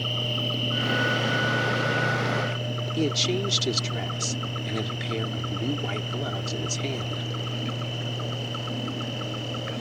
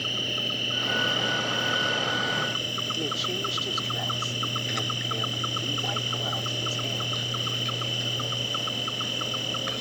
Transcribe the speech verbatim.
He had changed his dress and had a pair of blue-white gloves in his hand.